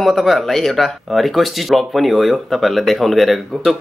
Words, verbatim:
म तपाईहरुलाई एउटा रिक्वेस्ट ब्लग पनि हो यो तपाईहरुलाई देखाउन गइरहेको।